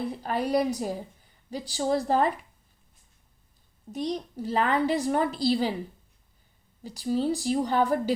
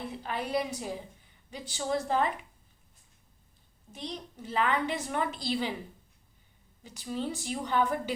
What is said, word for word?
islands here, which shows that the land is not even, which means you have a